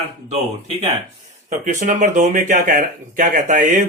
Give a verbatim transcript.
दो। ठीक है, तो क्वेश्चन नंबर दो में क्या कह क्या कहता है ये,